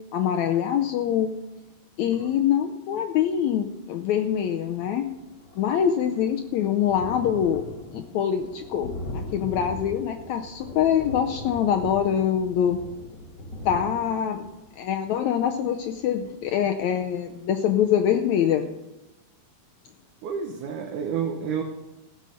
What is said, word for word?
amarelo e azul, e não, não é bem vermelho, né? Mas existe um lado político aqui no Brasil, né, que está super gostando, adorando, tá é, adorando essa notícia é, é, dessa blusa vermelha. Pois é, eu, eu